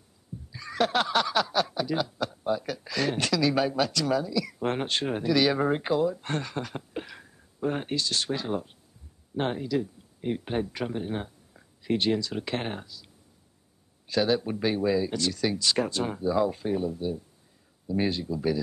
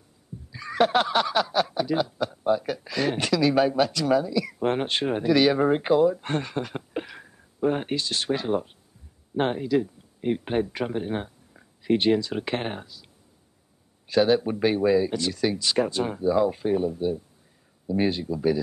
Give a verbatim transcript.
He did. Like it. Yeah. Didn't he make much money? Well, I'm not sure. I think did he ever record? Well, he used to sweat a lot. No, he did. He played trumpet in a Fijian sort of cat house. So that would be where it's you think the, the whole feel of the, the musical bit